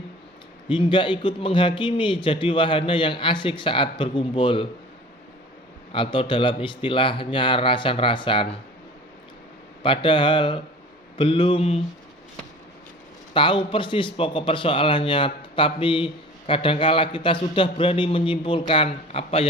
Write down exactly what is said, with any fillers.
hingga ikut menghakimi, jadi wahana yang asik saat berkumpul, atau dalam istilahnya rasan-rasan. Padahal belum tahu persis pokok persoalannya, tetapi kadangkala kita sudah berani menyimpulkan apa yang